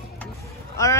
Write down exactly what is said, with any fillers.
All right.